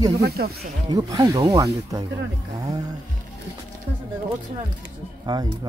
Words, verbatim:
이거밖에 없어. 이거 판이 너무 안 됐다 이거. 그러니까. 아. 그래서 내가 오천 원 주지. 아 이거.